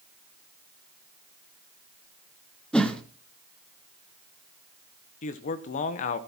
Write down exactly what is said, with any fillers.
She has worked long hours.